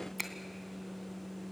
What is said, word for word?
(no speech)